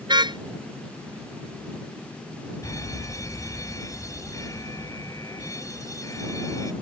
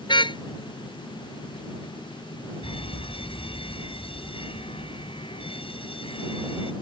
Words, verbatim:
(no speech)